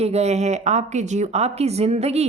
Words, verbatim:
गए हैं। आपके जीव आपकी ज़िंदगी